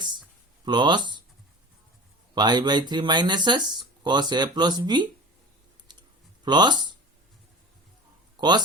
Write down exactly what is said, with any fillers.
plus pi by three minus s cos a plus b plus cos